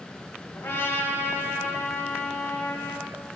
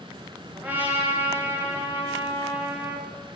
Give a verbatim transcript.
(no speech)